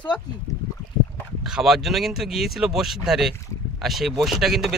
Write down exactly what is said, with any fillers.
খাওয়ার জন্য কিন্তু গিয়েছিল বসির ধারে, আর সেই বসিটা কিন্তু